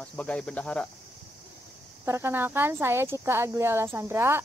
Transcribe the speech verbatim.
sebagai bendahara. Perkenalkan, saya Cika Aglia Olasandra,